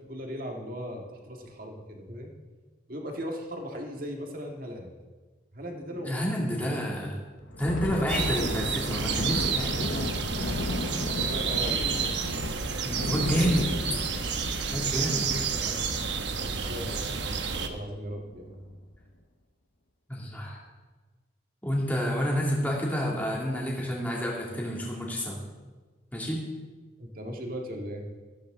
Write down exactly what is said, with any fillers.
كولر يلعب اللي هو تحت راس الحربه كده فاهم، ويبقى في راس حربه حقيقي زي مثلا هالاند. هالاند ده لو ده هالاند ده هالاند ده بقى احسن من مانشستر واد جامد واد جامد. الله. وانت وانا نازل بقى كده هبقى ارن عليك عشان انا عايز اقابلك تاني ونشوف الماتش سوا، ماشي؟ انت ماشي دلوقتي ولا ايه؟